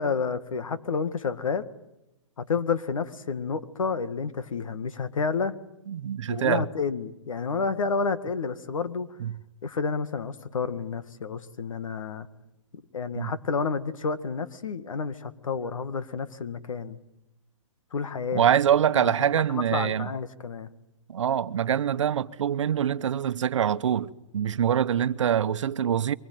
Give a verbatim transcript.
في حتى لو انت شغال هتفضل في نفس النقطة اللي انت فيها، مش هتعلى مش ولا هتعرف. هتقل، يعني ولا هتعلى ولا هتقل، بس برضو افرض انا مثلا عوزت اطور من نفسي، عوزت ان انا يعني حتى لو انا ما اديتش وقت لنفسي انا مش هتطور، هفضل في نفس المكان طول حياتي وعايز اقول لك على حاجه لحد ما اطلع على ان المعاش كمان. اه مجالنا ده مطلوب منه اللي انت تفضل تذاكر على طول، مش مجرد اللي انت وصلت الوظيفه